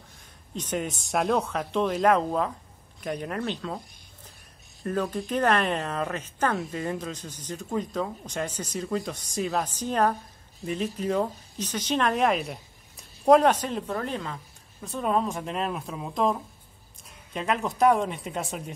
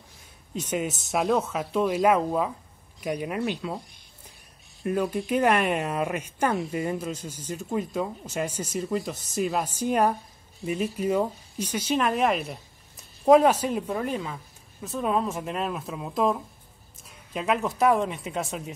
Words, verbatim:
y se desaloja todo el agua que hay en el mismo, lo que queda restante dentro de ese circuito, o sea, ese circuito se vacía de líquido y se llena de aire. ¿Cuál va a ser el problema? Nosotros vamos a tener nuestro motor, y acá al costado, en este caso el